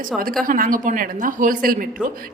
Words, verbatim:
So அதுக்காக நாங்கள் போன இடம் தான் ஹோல்சேல் மெட்ரோ.